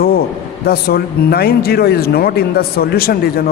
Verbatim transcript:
So the sol nine zero is not in the solution region of